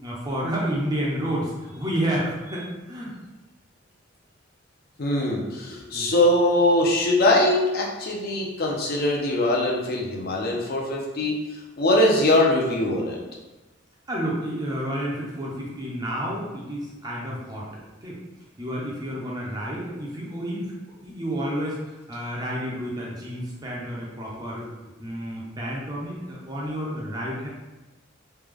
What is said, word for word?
uh, for uh, Indian roads we have. Hmm. So, should I actually consider the Royal Enfield Himalayan four fifty? What is your review on it? Uh, look, uh, Royal Enfield four fifty now it is kind of hot. Okay, you are if you are gonna ride, if you if you always uh, ride it with a jeans pant or a proper um, pant on it uh, on your right hand.